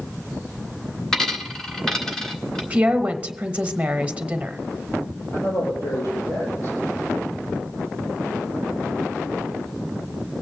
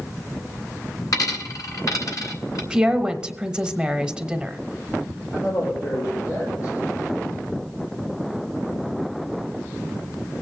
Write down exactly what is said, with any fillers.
Pierre went to Princess Mary's to dinner. I don't know what Pierre did next.